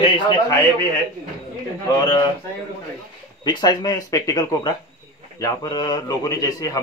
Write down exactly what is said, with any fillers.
इसने खाए भी है। और बिग साइज में स्पेक्टिकल कोबरा, यहाँ पर लोगों ने जैसे हम